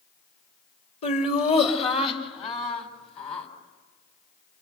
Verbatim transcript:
Blue.